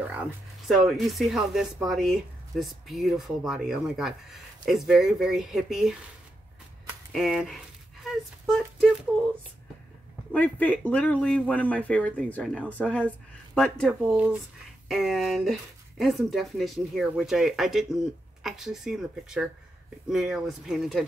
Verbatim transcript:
around. So you see how this body, this beautiful body, oh my God, is very, very hippie and has butt dimples. My fa literally one of my favorite things right now. So it has butt dimples and it has some definition here, which I, I didn't actually see in the picture. Maybe I wasn't paying attention.